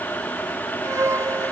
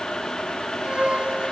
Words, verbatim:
(no speech)